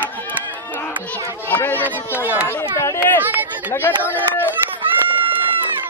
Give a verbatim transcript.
अबे लगे तो